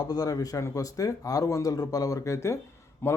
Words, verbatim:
కాపు ధర విషయానికి వస్తే ఆరు వందల రూపాయల వరకు అయితే